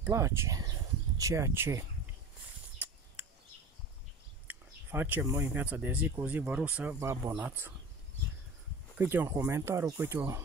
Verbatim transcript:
place ceea ce facem noi în viața de zi cu zi, vă rog să vă abonați. Câte un comentariu, câte o